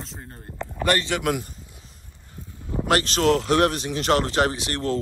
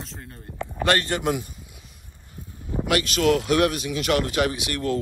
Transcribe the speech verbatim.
Ladies and gentlemen, make sure whoever's in control of J B C Wall